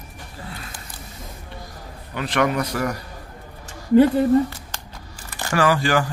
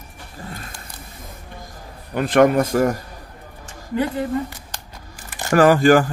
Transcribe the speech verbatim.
Und schauen, was er mir geben. Genau, ja.